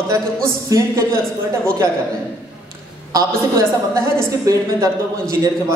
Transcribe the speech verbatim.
होता है कि उस फील्ड के जो एक्सपर्ट है वो क्या कर रहे हैं। आप में से कोई ऐसा बंदा है जिसके पेट में दर्द हो, वो इंजीनियर के पास